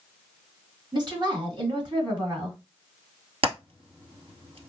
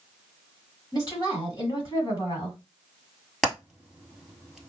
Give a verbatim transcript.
Mister Ladd in North Riverboro.